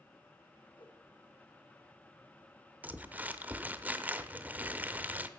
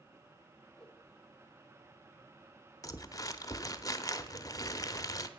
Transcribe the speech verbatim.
(no speech)